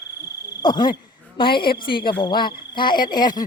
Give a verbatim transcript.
โอ้ยไม่ เอฟ ซี ก็บอกว่าถ้า เอส เอส